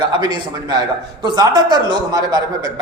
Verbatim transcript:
अभी नहीं समझ में आएगा। तो ज्यादातर लोग हमारे बारे में